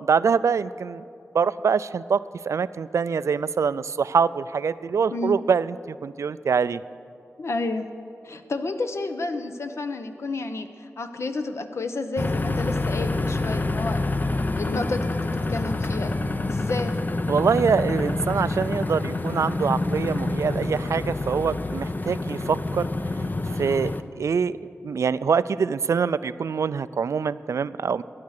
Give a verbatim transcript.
بعدها بقى يمكن باروح بقى أشحن طاقتي في أماكن تانية زي مثلًا الصحاب والحاجات دي، اللي هو الخروج إمم. بقى اللي أنتِ كنتِ قُلتِ عليه. أيوه. طب وأنت شايف بقى الإنسان فعلًا يكون يعني عقليته تبقى كويسة إزاي زي ما أنت لسه قايل من شوية إن هو النقطة دي كنت بتتكلم فيها، إزاي؟ والله هي الإنسان عشان يقدر يكون عنده عقلية مهيئة لأي حاجة، فهو محتاج يفكّر في إيه يعني هو أكيد الإنسان لمّا بيكون مُنهَك عمومًا تمام، أو